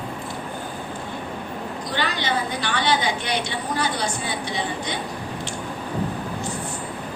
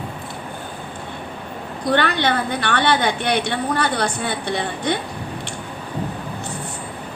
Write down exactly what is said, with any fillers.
குர்ஆன்ல வந்து நாலாவது அத்தியாயத்துல மூணாவது வசனத்துல வந்து